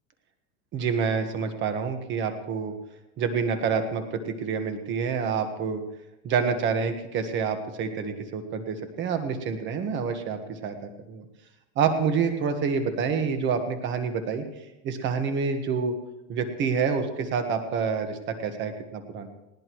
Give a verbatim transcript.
जी, मैं समझ पा रहा हूँ कि आपको जब भी नकारात्मक प्रतिक्रिया मिलती है, आप जानना चाह रहे हैं कि कैसे आप सही तरीके से उत्तर दे सकते हैं। आप निश्चिंत रहें, मैं अवश्य आपकी सहायता करूँगा। आप मुझे थोड़ा-सा ये बताएँ, ये जो आपने कहानी बताई, इस कहानी में जो व्यक्ति है, उसके साथ आपका रिश्ता कैसा है, कितना पुराना?